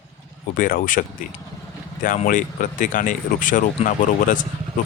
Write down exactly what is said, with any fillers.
उभे राहू शकते. त्यामुळे प्रत्येकाने वृक्षारोपणाबरोबरच